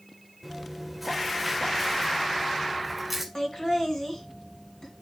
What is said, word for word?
Are you crazy?